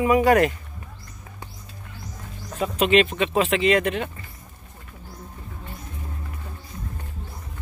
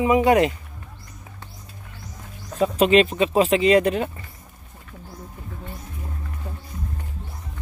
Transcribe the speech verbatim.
mangga nih. Sakto gini pagkakuas tagiya diri na.